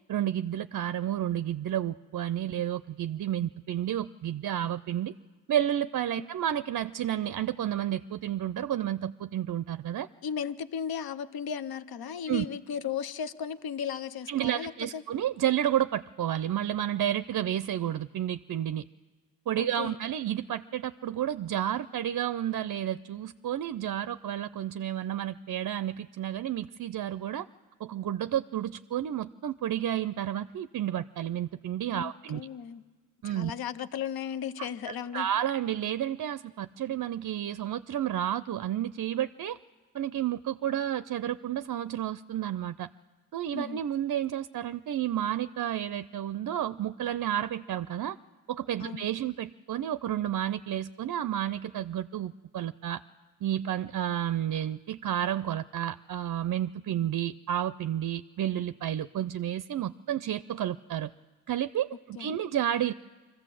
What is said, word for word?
రెండు గిద్దెల కారము, రెండు గిద్దెల ఉప్పు అని, లేదా ఒక గిద్ది మెంతిపిండి, ఒక గిద్దె ఆవపిండి, వెల్లుల్లిపాయలైతే మనకి నచ్చినన్ని అంటే కొంతమంది ఎక్కువ తింటుంటారు. కొంతమంది తక్కువ తింటూ ఉంటారు కదా! ఈ మెంతి పిండి, ఆవపిండి అన్నారు కదా! ఇవి హ్మ్. వీటిని రోస్ట్ చేసుకొని పిండిలాగా చేసుకోవాలా? పిండిలాగా లేకపోతే చేసుకొని జల్లెడ గూడా పట్టుకోవాలి. మళ్ళీ మనం డైరెక్ట్‌గా వేసేయగూడదు పిండికి పిండిని. పొడిగా ఓకే. ఉండాలి. ఇది పట్టేటప్పుడు కూడా జారు తడిగా ఉందా లేదా చూసుకొని జారు ఒకవేళ కొంచెం ఏమన్నా మనకు తేడా అనిపించినా గాని మిక్సీ జార్ గూడా ఒక గుడ్డతో తుడుచుకొని మొత్తం పొడిగా అయిన తర్వాత ఈ పిండి పట్టాలి. మెంతిపిండి, ఓకే. ఆవపిండి. హ్మ్. చాలా జాగ్రత్తలున్నాయండి అసలు చేసడంలో. చాలా అండి. లేదంటే అసలు పచ్చడి మనకి సంవత్సరం రాదు. అన్ని చేయబట్టే మనకి ముక్క కూడా చెదరకుండా సంవత్సరం వస్తుందనమాట. సో, హుహు. ఇవన్నీ ముందేం చేస్తారంటే, ఈ మానిక ఏదైతే ఉందో ముక్కలన్నీ ఆరబెట్టాం కదా! ఒక పెద్ద అవును. బేషన్ పెట్టుకొని, ఒక రెండు మానికలేసుకొని, ఆ మానిక తగ్గట్టు ఉప్పు కొలత, ఈ పన్ ఆహ్, ఏంటి కారం కొలత, ఆహ్, మెంతిపిండి, ఆవపిండి, వెల్లుల్లిపాయలు కొంచెమేసి మొత్తం చేత్తో కలుపుతారు. కలిపి ఓకే. దీన్ని జాడీ